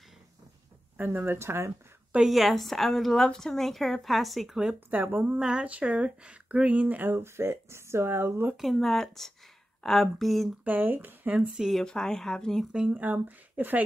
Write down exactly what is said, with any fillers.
another time. But yes, I would love to make her a passy clip that will match her green outfit. So I'll look in that uh, bead bag and see if I have anything. Um, if I